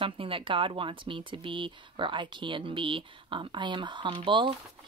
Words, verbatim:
something that God wants me to be, or I can be. Um, I am humble.